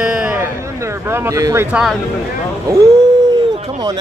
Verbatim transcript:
Yeah. Bro, I'm about to play time in a minute, bro. Ooh, come on now.